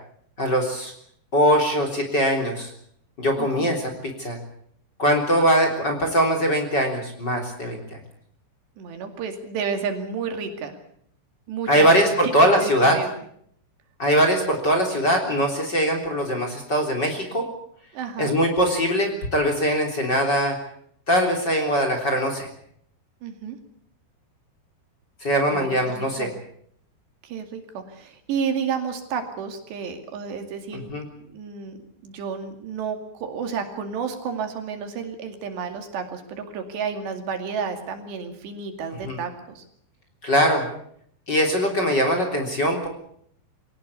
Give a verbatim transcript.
A los ocho, siete años, yo comí esa pizza. ¿Cuánto va? Han pasado más de veinte años, más de veinte años. Bueno, pues debe ser muy rica. Hay varias Muchísimos por toda tipos la de ciudad. ingredientes. Hay varias por toda la ciudad. No sé si hayan por los demás estados de México. Es Ajá. muy posible, tal vez haya en Ensenada, tal vez haya en Guadalajara, no sé. Ujú. Se llama Uy, qué mangueamos, no rico. sé. Qué rico. Y digamos tacos que, o es decir, Ujú. mm, yo no, co- o sea, conozco más o menos el, el tema de los tacos, pero creo que hay unas variedades también infinitas de Ujú. tacos. Claro. Y eso es lo que me llama la atención.